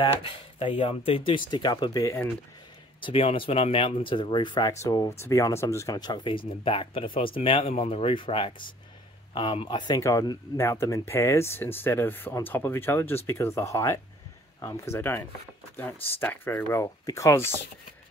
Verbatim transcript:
that they um they do stick up a bit, and to be honest, when I mount them to the roof racks, or to be honest, I'm just going to chuck these in the back, but if I was to mount them on the roof racks, um, I think I'd mount them in pairs instead of on top of each other, just because of the height, because um, they don't, they don't stack very well, because